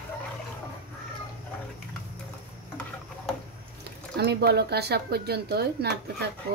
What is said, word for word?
আমি বলক আসা পর্যন্ত নাড়তে থাকবো।